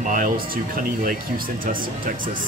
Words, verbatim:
miles to Cunny Lake, Houston, Texas.